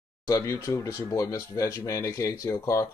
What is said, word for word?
What's up, YouTube? This is your boy, Mister Veggieman, aka T O Car